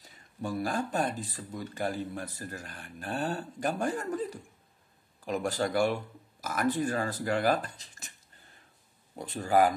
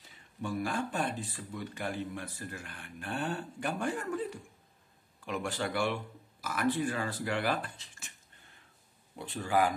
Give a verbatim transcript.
Mengapa disebut kalimat sederhana? Gambarnya kan begitu. Kalau bahasa gaul, apaan sih sederhana segala? Kok sederhana?